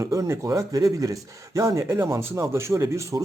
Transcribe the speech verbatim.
örnek olarak verebiliriz. Yani eleman sınavda şöyle bir soru